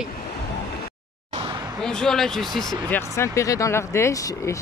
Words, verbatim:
Bonjour, là je suis vers Saint-Péray dans l'Ardèche et